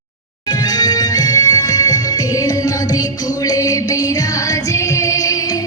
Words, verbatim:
नदी कूळे बिराजे